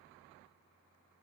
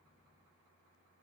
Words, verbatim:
(no speech)